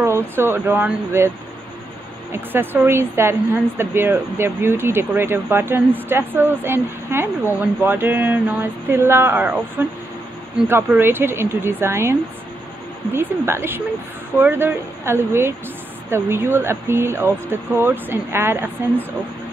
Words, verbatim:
are also adorned with accessories that enhance the bear, their beauty. Decorative buttons, tassels, and hand-woven border known as tilla are often incorporated into designs. These embellishments further elevates the visual appeal of the coats and add a sense of